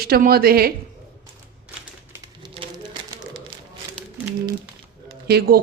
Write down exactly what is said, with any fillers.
मध आहे हे. हे गो